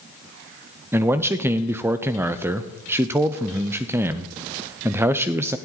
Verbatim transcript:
And when she came before King Arthur, she told from whom she came, and how she was sent